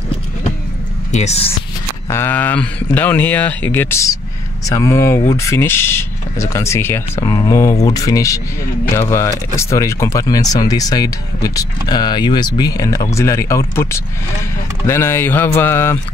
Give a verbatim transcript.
Yes. Um, down here you get some more wood finish, as you can see here, some more wood finish. You have uh, storage compartments on this side with uh, U S B and auxiliary output. Then uh, you have uh,